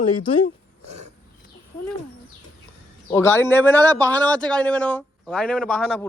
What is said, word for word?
তুই ও গাড়ি নেবে না রে, বাহানা আছে, গাড়ি নেবে না, গাড়ি নেবে না, বাহানা পুরো।